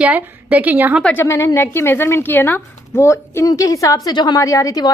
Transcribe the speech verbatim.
क्या है, देखिए यहाँ पर जब मैंने नेक की मेजरमेंट की है ना, वो इनके हिसाब से जो हमारी आ रही थी